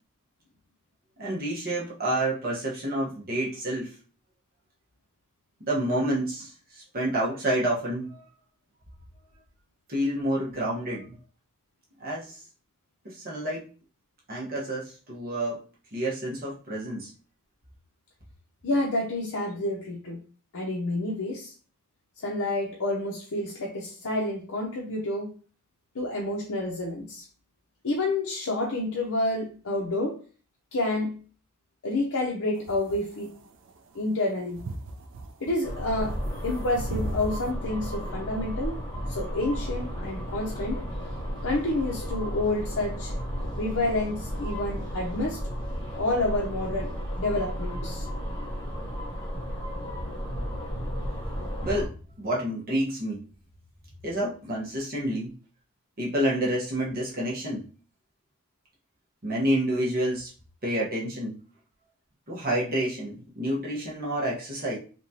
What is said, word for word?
and reshape our perception of day itself. The moments spent outside often feel more grounded, as if sunlight anchors us to a clear sense of presence. Yeah, that is absolutely true. And in many ways, sunlight almost feels like a silent contributor to emotional resilience. Even short interval outdoor can recalibrate how we feel internally. It is uh, impressive how something so fundamental, so ancient and constant continues to hold such prevalence even amidst all our modern developments. Well, what intrigues me is how consistently people underestimate this connection. Many individuals pay attention to hydration, nutrition, or exercise,